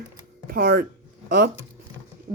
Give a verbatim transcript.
part up